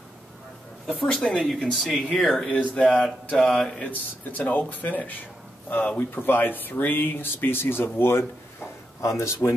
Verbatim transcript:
The first thing that you can see here is that uh, it's, it's an oak finish. Uh, we provide three species of wood on this window.